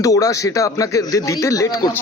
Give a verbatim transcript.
কিন্তু ওরা সেটা আপনাকে দিতে লেট করছে।